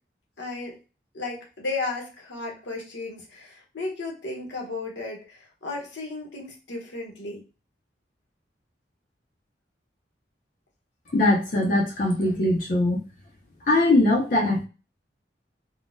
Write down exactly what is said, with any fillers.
I like they ask hard questions, make you think about it, or seeing things differently. That's uh, that's completely true. I love that